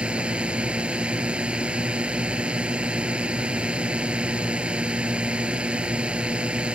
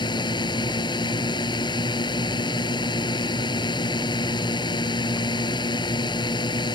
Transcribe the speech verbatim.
(no speech)